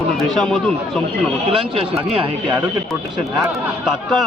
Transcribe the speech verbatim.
देशामधून संपूर्ण वकिलांची अशी मागणी आहे की ॲडव्होकेट प्रोटेक्शन ॲक्ट तात्काळ